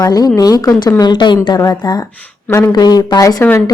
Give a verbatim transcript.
నెయ్యి కొంచెం మెల్ట్ అయిన తర్వాత మనకి పాయసం అంటే